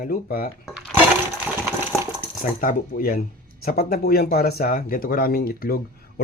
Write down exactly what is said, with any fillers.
lupa. Isang tabo po yan. Sapat na po yan para sa ganito karaming itlog.